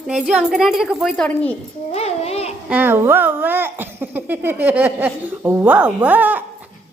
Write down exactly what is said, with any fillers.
നെജു അങ്കനാടിയിലൊക്കെ പോയി തുടങ്ങി. ആ ഉവ്വ ഉവ്വ ഉവ്വ ഉവ്വ